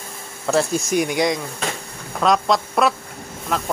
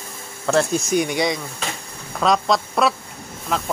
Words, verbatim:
Presisi nih, geng. Rapat pret. Anak